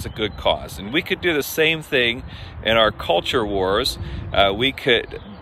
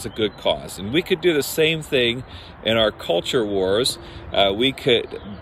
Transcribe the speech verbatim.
a good cause. And we could do the same thing in our culture wars. Uh, we could